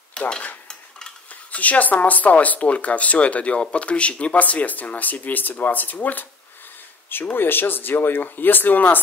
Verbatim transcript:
Так. Сейчас нам осталось только все это дело подключить непосредственно все двести двадцать вольт. Чего я сейчас сделаю. Если у нас